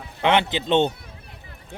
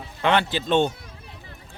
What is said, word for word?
ประมาณเจ็ดโล